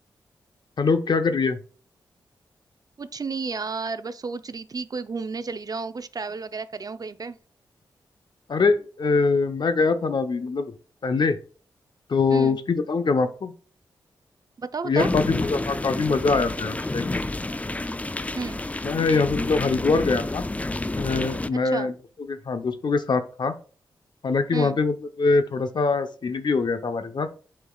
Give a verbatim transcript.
Hello, क्या कर रही है? कुछ नहीं यार, बस सोच रही थी कोई घूमने चली जाऊं, कुछ ट्रैवल वगैरह कर आऊं कहीं पे। अरे अ, मैं गया था ना अभी, मतलब पहले। तो हम्म। उसकी बताऊं क्या मैं आपको? बताओ यार बताओ। काफी मजा था, काफी मजा आया था यार, पता है क्या? हम्म। मैं यहाँ पे मतलब हरिद्वार गया था। अ, अच्छा। मैं दोस्तों के हाँ दोस्तों के साथ था। हालांकि वहाँ हम्म। पे मतलब थोड़ा सा सीन भी हो गया था हमारे साथ।